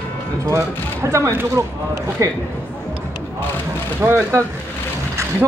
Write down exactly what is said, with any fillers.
네, 좋아요. 살짝만 왼쪽으로. 오케이. 네, 좋아요. 일단 미소